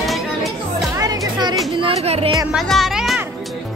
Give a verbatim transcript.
सारे के सारे डिनर कर रहे हैं, मजा आ रहा है यार।